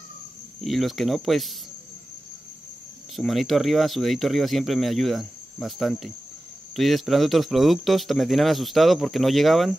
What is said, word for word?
Y los que no, pues su manito arriba, su dedito arriba siempre me ayudan bastante. Estoy esperando otros productos, me tenían asustado porque no llegaban.